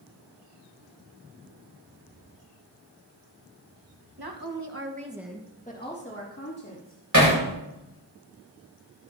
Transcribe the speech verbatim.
Not only our reason, but also our conscience.